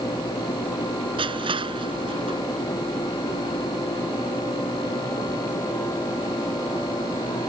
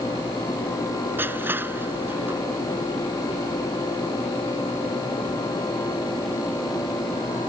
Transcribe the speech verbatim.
(no speech)